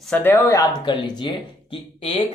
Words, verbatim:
सदैव याद कर लीजिए कि एक